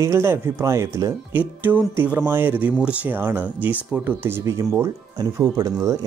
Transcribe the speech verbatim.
നിങ്ങളുടെ അഭിപ്രായത്തിൽ ഏറ്റവും തീവ്രമായ രതിമൂർച്ചയാണ് ജി സ്പോട്ട് ഉത്തേജിപ്പിക്കുമ്പോൾ അനുഭവപ്പെടുന്നത്